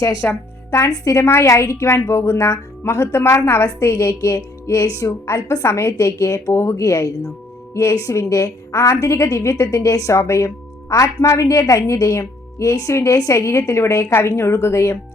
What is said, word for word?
ശേഷം താൻ സ്ഥിരമായി ആയിരിക്കുവാൻ പോകുന്ന മഹത്വമാർന്ന അവസ്ഥയിലേക്ക് യേശു അല്പസമയത്തേക്ക് പോവുകയായിരുന്നു. യേശുവിൻ്റെ ആന്തരിക ദിവ്യത്വത്തിൻ്റെ ശോഭയും ആത്മാവിൻ്റെ ധന്യതയും യേശുവിൻ്റെ ശരീരത്തിലൂടെ കവിഞ്ഞൊഴുകുകയും